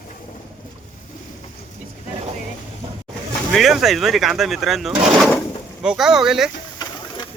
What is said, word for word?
Medium size मध्ये कांदा मित्रांनो. भाऊ काय भाव गेले?